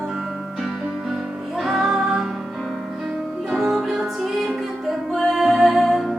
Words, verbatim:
Я люблю тільки тебе.